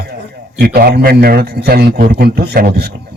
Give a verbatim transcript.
ఈ టోర్నమెంట్ నిర్వర్తించాలని కోరుకుంటూ సెలవు తీసుకుంటాం.